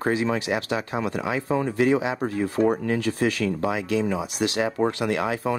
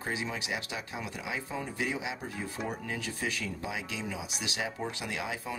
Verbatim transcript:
Crazy Mikes Apps dot com with an iPhone video app review for Ninja Fishing by GameNauts. This app works on the iPhone